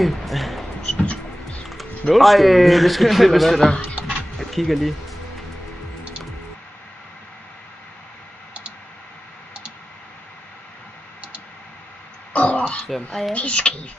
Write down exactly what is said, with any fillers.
Ej, det skal klippes det der. Jeg kigger lige. Åh, oh, piske.